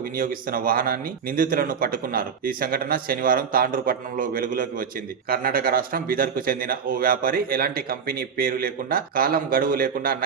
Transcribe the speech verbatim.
వినియోగిస్తున్న వాహనాన్ని నిందితులను పట్టుకున్నారు. ఈ సంఘటన శనివారం తాండూరు పట్టణంలో వెలుగులోకి వచ్చింది. కర్ణాటక రాష్ట్రం బీదర్ కు చెందిన ఓ వ్యాపారి ఎలాంటి కంపెనీ పేరు లేకుండా కాలం గడువు లేకుండా